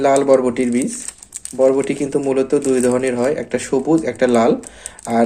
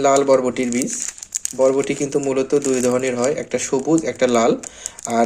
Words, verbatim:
লাল বরবটির বীজ। বরবটি কিন্তু মূলত দুই ধরনের হয়, একটা সবুজ একটা লাল। আর